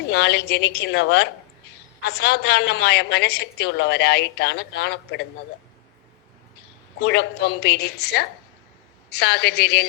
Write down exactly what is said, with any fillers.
നാളിൽ ജനിക്കുന്നവർ അസാധാരണമായ മനഃശക്തിയുള്ളവരായിട്ടാണ് കാണപ്പെടുന്നത്. കുഴപ്പം പിടിച്ച സാഹചര്യങ്ങൾ